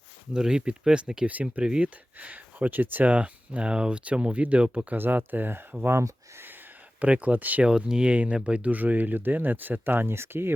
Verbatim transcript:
Дорогі підписники, всім привіт! Хочеться в цьому відео показати вам приклад ще однієї небайдужої людини. Це Тані з Києва.